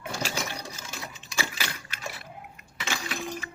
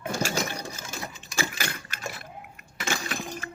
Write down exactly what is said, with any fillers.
(no speech)